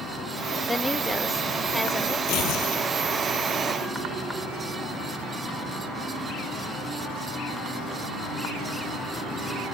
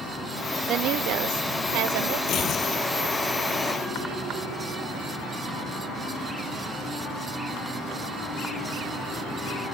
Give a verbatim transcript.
The noodles has a hook.